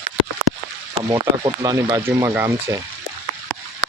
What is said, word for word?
આ મોટા કોટડાની બાજુમાં ગામ છે.